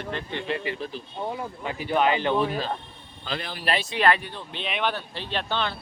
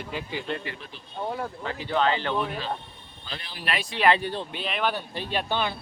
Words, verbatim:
Practice practice બધું. બાકી જો આ એટલે હવે આમ જાય છે આજે જો બે આવ્યા હતા થઈ ગયા ત્રણ